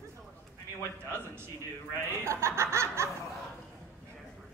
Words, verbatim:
I mean, what doesn't she do, right?